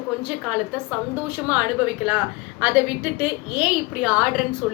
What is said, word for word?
கொஞ்ச காலத்தை சந்தோஷமா அனுபவிக்கலாம். அதை விட்டுட்டு ஏன் இப்படி ஆடுறேன்னு சொல்லி